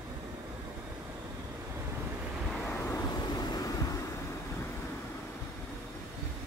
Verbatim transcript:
(no speech)